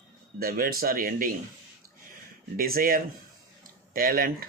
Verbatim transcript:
the words are ending. Desire, talent,